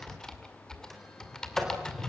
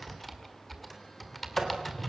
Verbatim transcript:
(no speech)